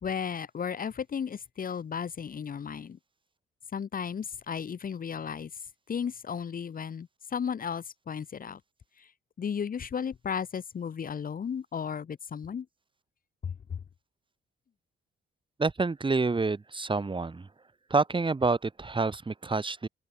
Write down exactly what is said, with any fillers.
where where everything is still buzzing in your mind. Sometimes I even realize things only when someone else points it out. Do you usually process movie alone or with someone? Definitely with someone. Talking about it helps me catch the